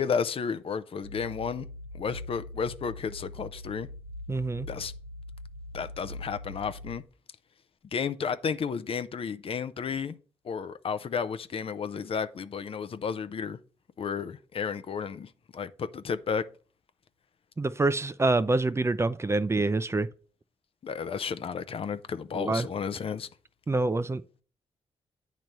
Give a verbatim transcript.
that series worked was game one, Westbrook Westbrook hits a clutch three. Mm-hmm. That's that doesn't happen often. Game th- I think it was game three. Game three, or I forgot which game it was exactly, but you know, it was a buzzer beater where Aaron Gordon like put the tip back. The first uh, buzzer beater dunk in N B A history. That, that should not have counted because the ball was Why? still in his hands. No, it wasn't.